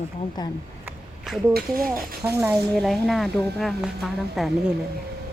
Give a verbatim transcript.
พร้อมกันไปดูซิว่าข้างในมีอะไรให้น่าดูบ้างนะคะตั้งแต่นี่เลย